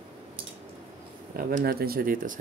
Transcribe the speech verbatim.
Laban natin siya dito sa